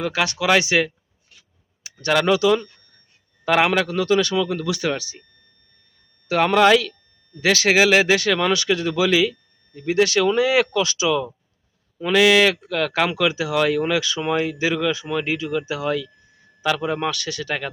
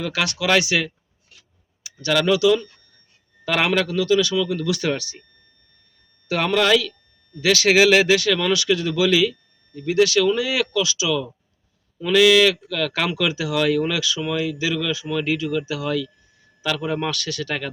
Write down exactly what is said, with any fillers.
কাজ করাইছে যারা নতুন তারা আমরা নতুনের সময় কিন্তু বুঝতে পারছি। তো আমরাই দেশে গেলে দেশে মানুষকে যদি বলি বিদেশে অনেক কষ্ট, অনেক কাম করতে হয়, অনেক সময় দীর্ঘ সময় ডিউটি করতে হয়, তারপরে মাস শেষে টাকা